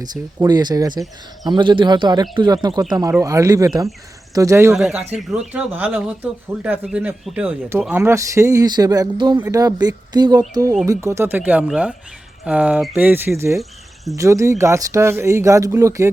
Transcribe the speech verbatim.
কুড়ি এসে গেছে। আমরা যদি হয়তো আরেকটু যত্ন করতাম আরও আর্লি পেতাম। তো যাই হোক, গাছের গ্রোথটাও ভালো হতো, ফুলটা এতদিনে ফুটেও যেত। তো আমরা সেই হিসেবে একদম এটা ব্যক্তিগত অভিজ্ঞতা থেকে আমরা পেয়েছি যে যদি গাছটা এই গাছগুলোকে